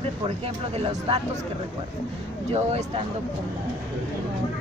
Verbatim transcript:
Por ejemplo, de los datos que recuerdo, yo estando como, como